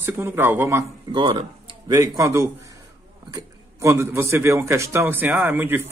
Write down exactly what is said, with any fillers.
Segundo grau, vamos agora ver quando, quando você vê uma questão assim, ah, é muito difícil.